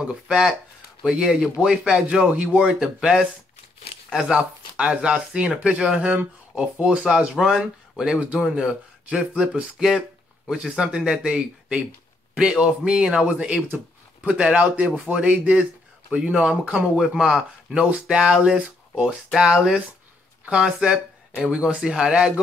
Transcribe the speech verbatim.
longer Fat. But yeah, your boy Fat Joe, he wore it the best as I as I seen a picture of him or Full Size Run where they was doing the drip flip or skip, which is something that they they bit off me and I wasn't able to put that out there before they did. But you know, I'm coming with my no stylist or stylist concept, and we're gonna see how that goes.